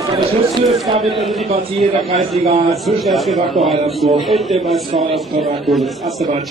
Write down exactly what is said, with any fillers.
Der Schlussschluss damit also die Partie in der Kreisliga zwischen der S G Wacker Heidersdorf und dem S V S Kovac. Das erste Mal